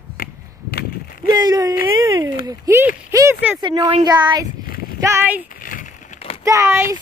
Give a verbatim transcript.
He, he's just annoying, guys. Guys, guys,